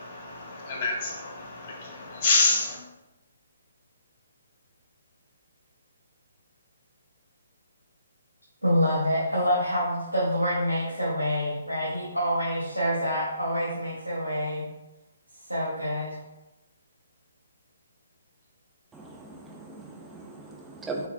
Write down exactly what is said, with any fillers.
And that's I love it. I love how the Lord makes a way, right? He always shows up, always makes a way. So good.